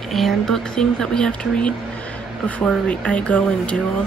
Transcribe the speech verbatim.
handbook thing that we have to read before we I go and do all